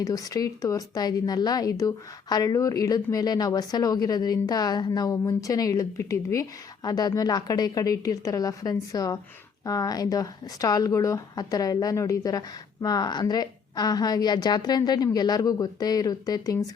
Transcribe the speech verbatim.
ಇದು ಸ್ಟ್ರೀಟ್ ತೋರಿಸ್ತಾ ಇದ್ದೀನಲ್ಲ, ಇದು ಹರಳೂರು ಇಳಿದ ಮೇಲೆ ನಾವು ಬಸ್ಸಲ್ಲಿ ಹೋಗಿರೋದ್ರಿಂದ ನಾವು ಮುಂಚೆನೇ ಇಳಿದ್ಬಿಟ್ಟಿದ್ವಿ. ಅದಾದಮೇಲೆ ಆ ಕಡೆ ಈ ಕಡೆ ಇಟ್ಟಿರ್ತಾರಲ್ಲ ಫ್ರೆಂಡ್ಸ್ ಇದು ಸ್ಟಾಲ್ಗಳು, ಆ ಥರ ಎಲ್ಲ ನೋಡಿ. ಈ ಥರ ಅಂದರೆ ಜಾತ್ರೆ ಅಂದರೆ ನಿಮ್ಗೆಲ್ಲರಿಗೂ ಗೊತ್ತೇ ಇರುತ್ತೆ. ಥಿಂಗ್ಸ್